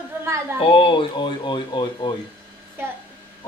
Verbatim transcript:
Oy, oy, oy, oy, oy.